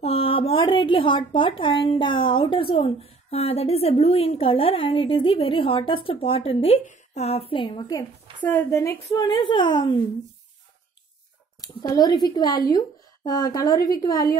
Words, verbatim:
uh, moderately hot part, and uh, outer zone uh, that is a blue in color, and it is the very hottest part in the uh, flame. Okay, so the next one is um, calorific value. Uh, calorific value